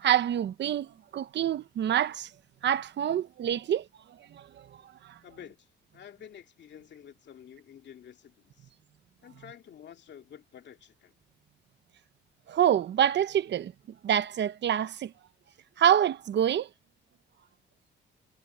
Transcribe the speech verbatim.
Have you been cooking much at home lately? A bit. I have been experiencing with some new Indian recipes. I'm trying to master a good butter chicken. Oh, butter chicken. That's a classic. How it's going?